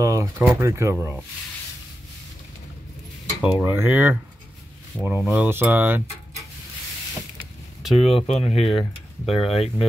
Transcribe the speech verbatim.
Uh, carpeted cover off. Hole right here, one on the other side, two up under here. They're eight mil.